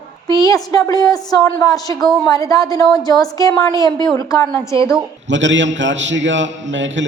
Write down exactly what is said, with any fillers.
P S W S zone വാർഷികവും വനിതാ ദിനവും Jose K Mani M P ഉദ്ഘാടനം ചെയ്തു. നമുക്കറിയാം കാർഷിക മേഖല